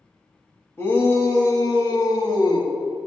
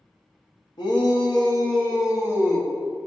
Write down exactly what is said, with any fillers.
Ooh.